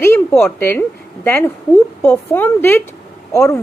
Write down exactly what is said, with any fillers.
very important, then who performed it or